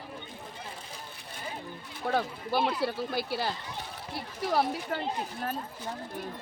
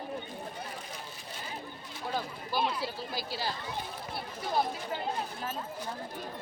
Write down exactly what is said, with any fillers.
ಕೊಡು ಒಬ್ಬ ಮುಡ್ಸಿರ ಕುಂಕುಮ ಇಕ್ಕಿರ ಇಟ್ಟು ಅಂಬಿಕಾ ಇಟ್ಟು ನಾನು